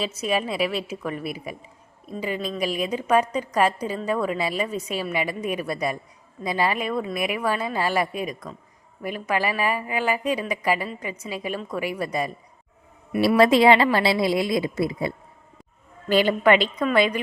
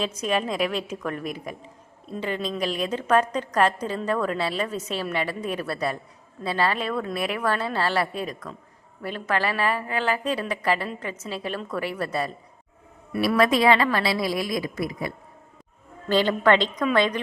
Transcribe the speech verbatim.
முயற்சியால் நிறைவேற்றிக் கொள்வீர்கள். இன்று நீங்கள் எதிர்பார்த்து காத்திருந்த ஒரு நல்ல விஷயம் நடந்தேறுவதால் இந்த நாளே ஒரு நிறைவான நாளாக இருக்கும். மேலும் பல நாட்களாக இருந்த கடன் பிரச்சனைகளும் குறைவதால் நிம்மதியான மனநிலையில் இருப்பீர்கள். மேலும் படிக்கும் வயதில்